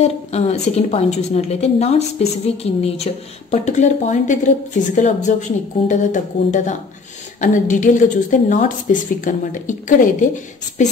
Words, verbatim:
Second point చూసినట్లయితే not specific in nature. Particular point దగ్గర physical absorption ఎక్కువ ఉంటుందా తక్కువ ఉంటుందా అన్న డీటెయిల్గా చూస్తే నాట్ స్పెసిఫిక్ అనమాట. ఇక్కడైతే స్పెసిఫిక్